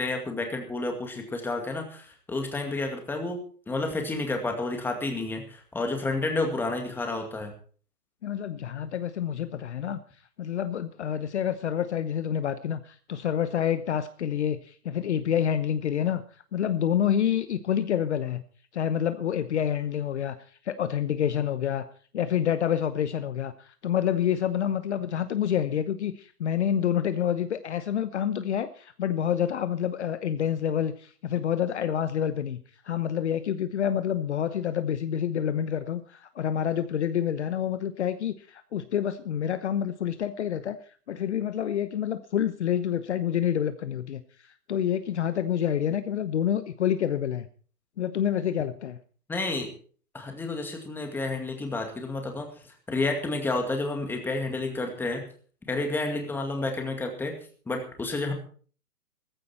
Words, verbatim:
या कोई backend pool या पुश रिक्वेस्ट डालते हैं ना, तो उस टाइम पे क्या करता है वो, मतलब फेच ही नहीं कर पाता, वो दिखाते ही नहीं है, और जो फ्रंट एंड है वो पुराना ही दिखा रहा होता है। नहीं, मतलब जहां तक वैसे मुझे पता है ना, मतलब अ, जैसे अगर सर्वर साइड जैसे तुमने बात की ना, तो सर्वर साइड टास्क के लिए या फिर एपीआई हैंडलिंग के लिए ना, मतलब दोनों ही इक्वली कैपेबल है। चाहे मतलब वो एपीआई हैंडलिंग हो गया, फिर ऑथेंटिकेशन हो गया, या फिर डेटाबेस ऑपरेशन हो गया। तो मतलब ये सब ना, मतलब जहां तक मुझे आइडिया, क्योंकि मैंने इन दोनों टेक्नोलॉजी पे ऐसा मतलब काम तो किया है, बट बहुत ज्यादा मतलब इंटेंस लेवल या फिर बहुत ज्यादा एडवांस लेवल पे नहीं। हाँ मतलब ये है कि क्योंकि मैं मतलब बहुत ही ज्यादा बेसिक बेसिक डेवलपमेंट करता हूँ, और हमारा जो प्रोजेक्ट भी मिलता है ना, वो मतलब क्या है कि उस पे बस मेरा काम मतलब फुल स्टैक का ही रहता है। बट फिर भी मतलब ये है कि मतलब फुल फ्लेज्ड वेबसाइट मुझे नहीं डेवलप करनी होती है। तो ये है कि जहां तक मुझे आइडिया ना, कि मतलब दोनों इक्वली कैपेबल है। मतलब तुम्हें वैसे क्या लगता है? नहीं, हाँ देखो, जैसे तुमने एपीआई हैंडलिंग की बात की तो मैं बताता हूँ, रिएक्ट में क्या होता है जब हम एपीआई हैंडलिंग करते हैं, यार एपीआई हैंडलिंग तो मान लो हम बैकएंड में करते हैं, बट उससे जब